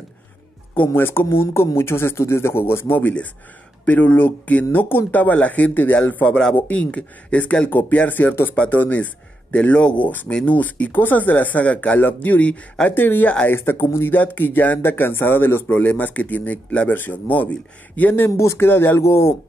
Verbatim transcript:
como es común con muchos estudios de juegos móviles. Pero lo que no contaba la gente de Alpha Bravo incorporated es que al copiar ciertos patrones de logos, menús y cosas de la saga Call of Duty, atraería a esta comunidad que ya anda cansada de los problemas que tiene la versión móvil y anda en búsqueda de algo